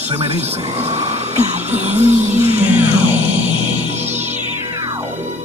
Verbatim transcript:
se merece. Caliente.